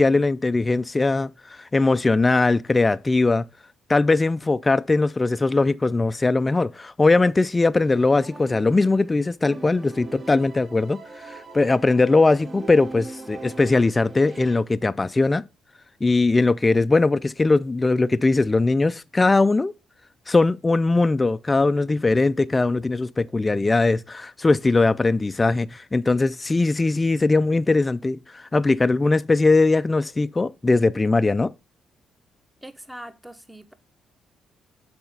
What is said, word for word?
y la inteligencia emocional, creativa, tal vez enfocarte en los procesos lógicos no sea lo mejor. Obviamente sí aprender lo básico, o sea, lo mismo que tú dices, tal cual, estoy totalmente de acuerdo. pe- Aprender lo básico, pero pues especializarte en lo que te apasiona y en lo que eres bueno, porque es que los- lo, lo que tú dices, los niños, cada uno son un mundo, cada uno es diferente, cada uno tiene sus peculiaridades, su estilo de aprendizaje. Entonces, sí, sí, sí, sería muy interesante aplicar alguna especie de diagnóstico desde primaria, ¿no? Exacto, sí.